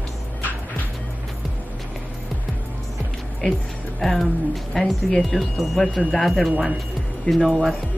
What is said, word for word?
It's um, I need to get used to versus the other one, you know, was